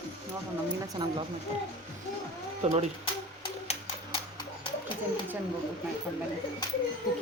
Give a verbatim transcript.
ನೋಡೋಣ ನಮಗಿನ್ನ ಚೆನ್ನಾಗಿ ಬ್ಲಾಗ್ ಮಾಡ್ತಾರೆ ನೋಡಿ ಕಿಚನ್ ಕಿಚನ್ ಹೋಗ್ಬಿಟ್ಟು ಮಾಡ್ಕೊಂಡೆ